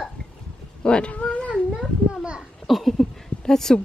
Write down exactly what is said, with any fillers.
What? Mama, look, Mama. Oh, that's so